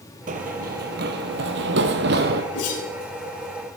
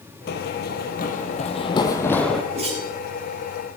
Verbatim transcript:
(no speech)